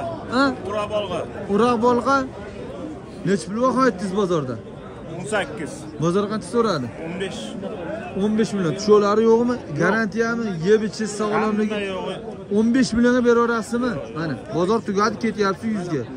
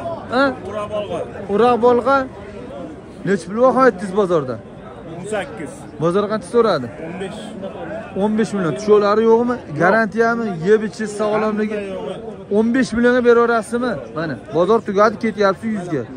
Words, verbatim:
Ha? Urabolg'a. Urabolg'a. Necha pul baho aytdingiz bozorda? o'n sakkiz. Bozor qancha so'radi? o'n besh. o'n besh million. Tushovlari yo'qmi? Garantiyami? Yeb ichish sog'lomligi. o'n besh millionga beraverasizmi? Mana, bozor tugadi, ketyapti yuzga.